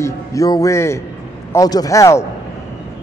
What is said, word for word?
your way out of hell.